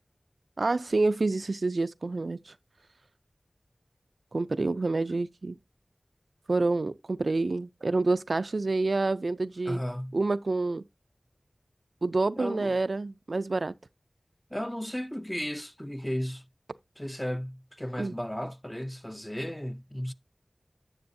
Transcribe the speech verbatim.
Ah, sim, eu fiz isso esses dias com remédio. Comprei um remédio aí que foram, comprei, eram duas caixas e aí a venda de Aham. uma com o dobro, Eu né, não, era mais barato. eu não sei por que isso, por que que é isso. Não sei se é porque é mais Hum. barato para eles fazer. Não sei.